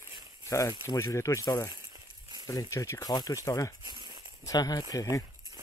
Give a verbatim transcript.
在这么久的多知道了，这里就去考多知道了，参海培。